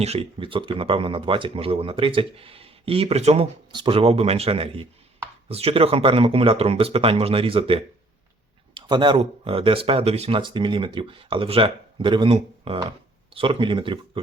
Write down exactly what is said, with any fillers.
відсотків, напевно, на двадцять, можливо, на тридцять. І при цьому споживав би менше енергії. З чотирьохамперним акумулятором без питань можна різати фанеру ДСП до вісімнадцяти міліметрів, але вже деревину сорок міліметрів